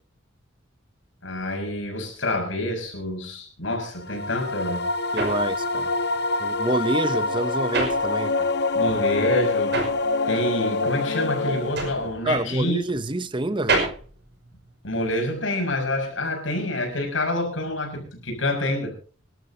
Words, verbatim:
Aí os travessos, nossa, tem tanta Que mais, cara? O molejo é dos anos noventa também, cara. molejo. Tem, como é que chama aquele outro lá? O Cara, o molejo Nequinho. existe ainda, velho? O molejo tem, mas eu acho. Ah, tem, é aquele cara loucão lá que, que canta ainda.